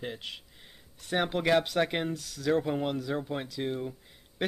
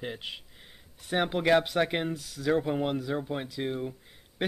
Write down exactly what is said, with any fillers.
pitch. Sample gap seconds, zero point one, zero point two.